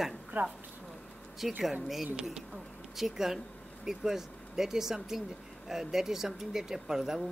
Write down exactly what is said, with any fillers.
Craft. Chicken, chicken mainly. Chicken, okay. chicken because that is something uh, that is something that a Parda woman